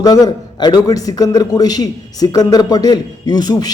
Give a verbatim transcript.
Saudagar, advocate Sikandar Qureshi, Sikandar Patel, Yusuf